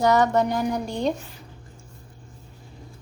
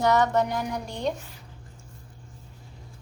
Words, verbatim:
extra banana leaf.